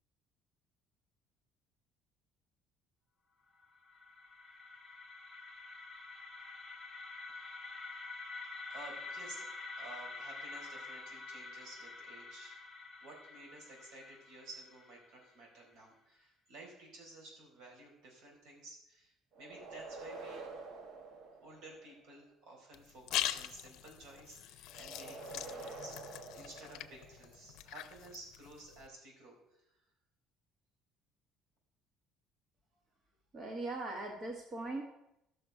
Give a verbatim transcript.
Uh, yes, uh, happiness definitely changes with age. What made us excited years ago might not matter now. Life teaches us to value different things. Maybe that's why we older people often focus on simple joys and meaningful moments instead of big thrills. Happiness grows as we grow. Well, yeah, at this point,